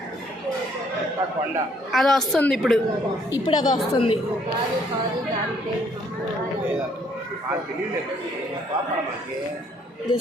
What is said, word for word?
అది వస్తుంది ఇప్పుడు ఇప్పుడు అది వస్తుంది.